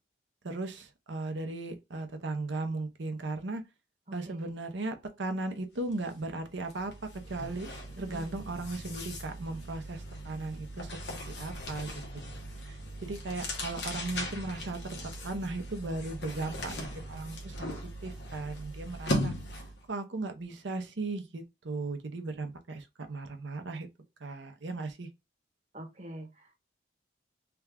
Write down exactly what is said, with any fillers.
terus, eee, dari, eee, tetangga mungkin karena, eee, Oke. sebenarnya tekanan itu nggak berarti apa-apa kecuali tergantung orangnya sendiri, Kak, memproses tekanan itu seperti apa gitu. Jadi kayak kalau orangnya itu merasa tertekan, nah itu baru berdampak gitu, orang itu sensitif kan, dia merasa, "Kok aku nggak bisa sih?" Gitu. Jadi berdampak kayak suka marah-marah itu, Kak, ya nggak sih? Oke.